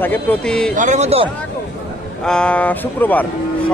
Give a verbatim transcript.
থাকে প্রতি শুক্রবার